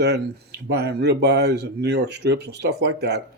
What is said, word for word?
and buying ribeyes and New York strips and stuff like that.